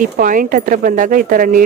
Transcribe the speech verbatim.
ಈ ಪಾಯಿಂಟ್ ಹತ್ರ ಬಂದಾಗ ಈ ತರ